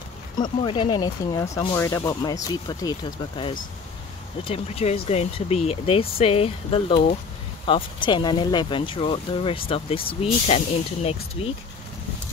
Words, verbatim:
But more than anything else, I'm worried about my sweet potatoes because the temperature is going to be, they say, the low of ten and eleven throughout the rest of this week and into next week.